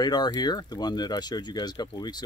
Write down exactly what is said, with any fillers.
Radar here, the one that I showed you guys a couple of weeks ago.